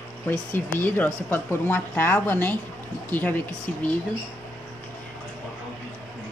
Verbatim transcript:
com esse vidro, ó. Você pode pôr uma tábua, né? Aqui já vem com esse vidro.